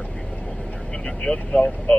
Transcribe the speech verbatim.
Just south of